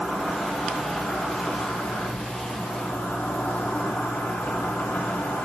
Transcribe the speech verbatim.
(no speech)